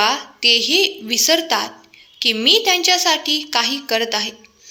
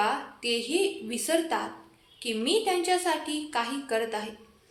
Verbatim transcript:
तेही विसरतात की मी त्यांच्यासाठी काही करत आहे.